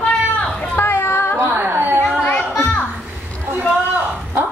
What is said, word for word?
예뻐요. 예뻐요. 예뻐요. 하지 마. 어?